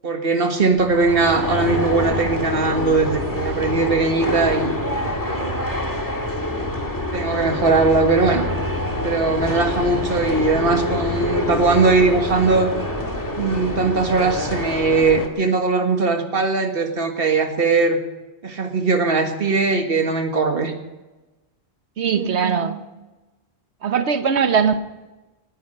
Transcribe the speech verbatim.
porque no siento que venga ahora mismo buena técnica nadando desde que aprendí de pequeñita y tengo que mejorarla, pero bueno, pero me relaja mucho y además con tatuando y dibujando tantas horas se me tiende a doblar mucho la espalda, entonces tengo que hacer ejercicio que me la estire y que no me encorve. Sí, claro. Aparte, bueno, la,